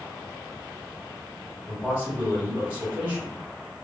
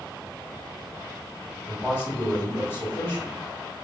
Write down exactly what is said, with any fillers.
the possibility of salvation.